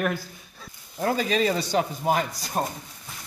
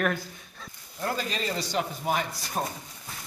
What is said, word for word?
I don't think any of this stuff is mine, so.